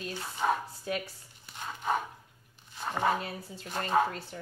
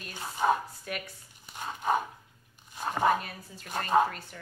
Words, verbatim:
these sticks of onion since we're doing three servings.